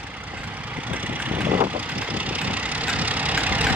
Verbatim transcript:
(no speech)